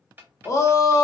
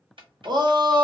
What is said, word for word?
Oh.